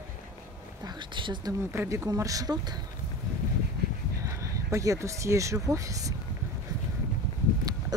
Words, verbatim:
Так что сейчас, думаю, пробегу маршрут. Поеду, съезжу в офис.